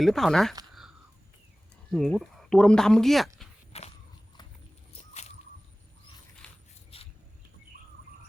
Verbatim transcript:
หรือเปล่านะโหตัวดำๆเมื่อกี้